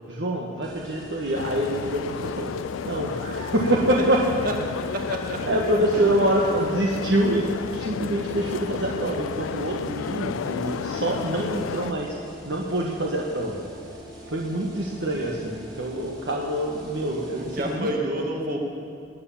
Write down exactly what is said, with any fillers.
João, vai pra diretoria. Aí não. Aí a professora uma hora desistiu e simplesmente deixou de fazer a prova. Só não entrou mais, não pôde fazer a prova. Foi muito estranho assim. Então o cara, meu, ele se apanhou, não vou.